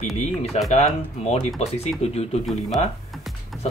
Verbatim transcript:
pilih misalkan mau di posisi tujuh tujuh lima